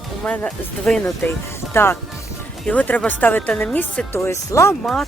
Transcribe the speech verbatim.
у мене здвинутий. Так, його треба ставити на місце, тобто ламати.